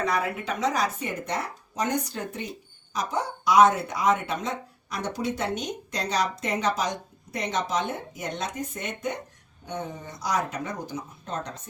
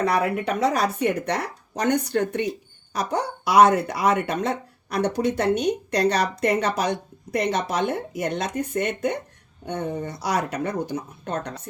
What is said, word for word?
நான் ரெண்டு டம்ளர் அரிசி எடுத்தேன், ஒன் இஸ் த்ரீ, அப்போ ஆறு ஆறு டம்ளர் அந்த புளி தண்ணி, தேங்காய் தேங்காய் பால் தேங்காய் பால் எல்லாத்தையும் சேர்த்து ஆறு டம்ளர் ஊற்றணும் டோட்டலாக.